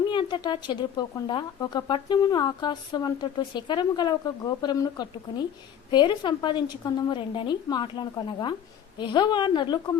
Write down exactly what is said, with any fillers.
భూమి అంతటా చెదిరిపోకుండా ఒక పట్నమును ఆకాశమంతటూ శిఖరము గల ఒక గోపురమును కట్టుకుని పేరు సంపాదించుకుందాము రెండని మాట్లాడుకొనగా యెహోవా నరుల